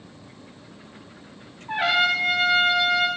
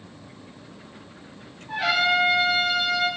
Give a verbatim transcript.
(no speech)